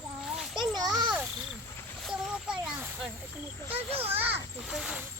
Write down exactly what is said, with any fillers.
真的，这么不让，这是我。